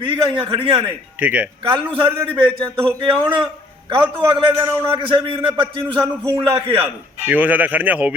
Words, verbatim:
ਵੀਹ ਗਾਈਆਂ ਖੜੀਆਂ ਨੇ, ਠੀਕ ਹੈ। ਕੱਲ ਨੂੰ ਸਾਰੀ ਜਿਹੜੀ ਬੇਚਿੰਤ ਹੋ ਕੇ ਆਉਣ, ਕੱਲ ਤੋਂ ਅਗਲੇ ਦਿਨ ਆਉਣਾ ਕਿਸੇ ਵੀਰ ਨੇ ਪੱਚੀ ਨੂੰ ਸਾਨੂੰ ਫੋਨ ਲਾ ਕੇ ਆਵੇ, ਹੋ ਸਕਦਾ ਖੜੀਆਂ ਹੋ